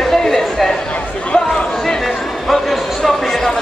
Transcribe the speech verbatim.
De tweede wedstrijd. twaalf zinnen. Wat dus stappen hier aan de